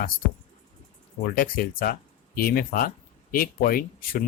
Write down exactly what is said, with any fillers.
असतो. व्होल्टॅक्स सेलचा E M F हा एक पॉईंट शून्य